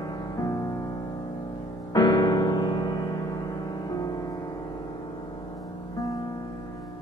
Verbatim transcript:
(no speech)